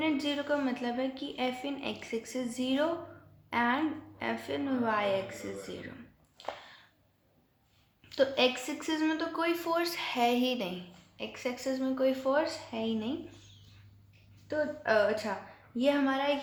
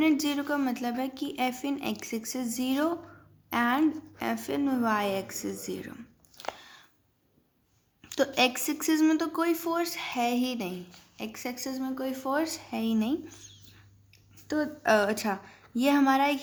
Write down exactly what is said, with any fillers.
Exponent zero का मतलब है कि F in x axis zero and F in Y axis zero. तो एक्स एक्सिस में तो कोई फोर्स है ही नहीं, एक्स एक्सिस में कोई फोर्स है ही नहीं। तो अच्छा, ये हमारा एक